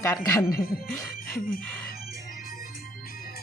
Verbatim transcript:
กัดกัน